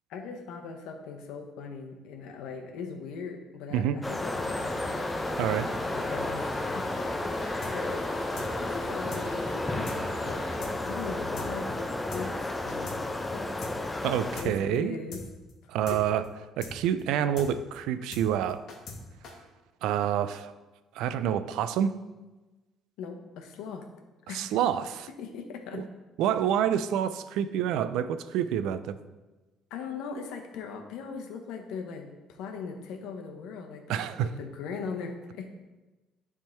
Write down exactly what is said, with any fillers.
I just found out something so funny, and that, like, it's weird, but I Mhm. I think it's funny. Alright. So, I was eating one of the fast foods. What do you think it Okay. is? Uh, a cute animal that creeps you out. Uh, f I don't know, a possum? No, a sloth. A sloth? Yeah. W why why do sloths creep you out? Like, what's creepy about them? I don't know, it's like they're al they always look like they're, like, plotting to take over the world, like, they have, like, the grin on their face.